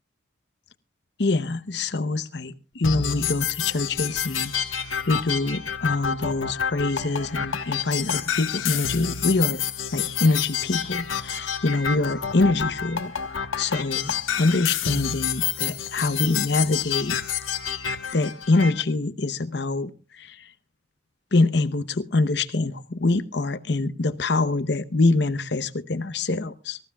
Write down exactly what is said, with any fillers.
Yeah, so it's like, you know, we go to churches and we do all those praises and inviting other people energy. We are like energy people. You know, we are energy field. So understanding that how we navigate that energy is about being able to understand who we are and the power that we manifest within ourselves.